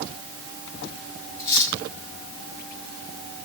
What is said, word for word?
(no speech)